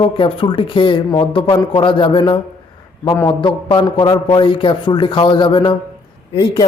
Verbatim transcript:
ক্যাপসুলটি খেয়ে মদ্যপান করা যাবে না বা মদ্যপান করার পর এই ক্যাপসুলটি খাওয়া যাবে না। এই